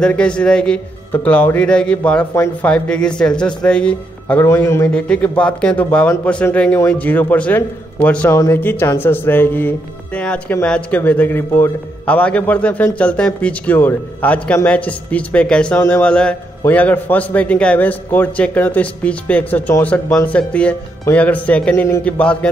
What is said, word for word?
इधर कैसी रहेगी तो क्लाउडी रहेगी, बारह पॉइंट फाइव डिग्री सेल्सियस रहेगी। अगर वहीं ह्यूमिडिटी की बात करें तो बावन परसेंट रहेंगे, वहीं जीरो परसेंट वर्षा होने की चांसेस रहेगी। आज के मैच के वेदर रिपोर्ट। अब आगे बढ़ते हैं फ्रेंड, चलते हैं पिच की ओर। आज का मैच इस पिच पे कैसा होने वाला है। वहीं अगर फर्स्ट बैटिंग का एवरेज स्कोर चेक करें तो इस पिच पे एक सौ चौंसठ बन सकती है। वहीं अगर सेकंड इनिंग की बात करें